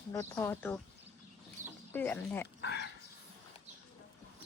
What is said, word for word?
รถพอตัวเปื่อนแหละ